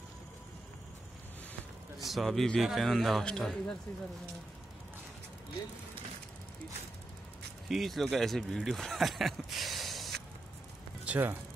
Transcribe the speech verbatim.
Swami Vivekananda hostel. खींच लो, ऐसे video बना रहे हैं। अच्छा